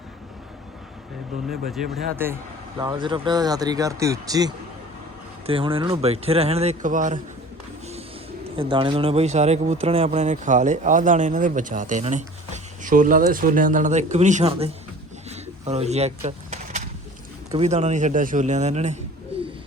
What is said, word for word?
ਇਹ ਦੋਨੇ ਬੱਚੇ ਬਿਠਾ ਤੇ ਲਾਲ ਜਰਫਟੇ ਦਾ ਛਤਰੀ ਕਰਤੀ ਉੱਚੀ ਤੇ ਹੁਣ ਇਹਨਾਂ ਨੂੰ ਬੈਠੇ ਰਹਿਣ ਦੇ ਇੱਕ ਵਾਰ। ਇਹ ਦਾਣੇ ਦੂਣੇ ਬਈ ਸਾਰੇ ਕਬੂਤਰਾਂ ਨੇ ਆਪਣੇ ਨੇ ਖਾ ਲਏ। ਆਹ ਦਾਣੇ ਇਹਨਾਂ ਦੇ ਬਚਾ ਤੇ ਇਹਨਾਂ ਨੇ, ਛੋਲਾ ਦਾ ਛੋਲਿਆਂ ਦਾ ਦਾਣਾ ਤਾਂ ਇੱਕ ਵੀ ਨਹੀਂ ਛੱਡਦੇ। ਪਰ ਜੀ ਇੱਕ ਇੱਕ ਵੀ ਦਾਣਾ ਨਹੀਂ ਛੱਡਿਆ ਛੋਲਿਆਂ ਦਾ ਇਹਨਾਂ ਨੇ।